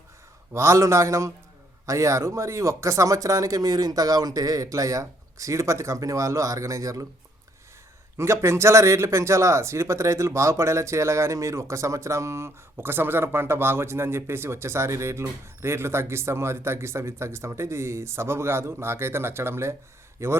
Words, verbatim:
వాళ్ళు నాశనం అయ్యారు. మరి ఒక్క సంవత్సరానికి మీరు ఇంతగా ఉంటే ఎట్లయ్యా? సీడిపత్తి కంపెనీ వాళ్ళు, ఆర్గనైజర్లు ఇంకా పెంచాలా, రేట్లు పెంచాలా, సీడిపత్తి రైతులు బాగుపడేలా చేయాలి. కానీ మీరు ఒక్క సంవత్సరం ఒక సంవత్సరం పంట బాగా వచ్చిందని చెప్పేసి వచ్చేసారి రేట్లు రేట్లు తగ్గిస్తాము, అది తగ్గిస్తాము, ఇది తగ్గిస్తామంటే ఇది సబబు కాదు. నాకైతే నచ్చడంలే. ఎవరు